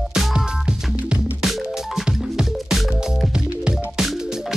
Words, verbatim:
(no speech)